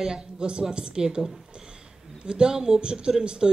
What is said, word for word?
Gosławskiego. W domu, przy którym stoi